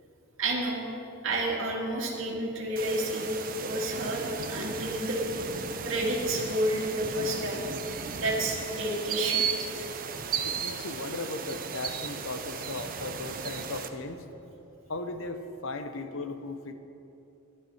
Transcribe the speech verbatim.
I know, I almost didn't realize it was her until the credits rolled the first time. That's dedication. I also wonder about the casting process of uh, those kinds of films. How do they find people who fit?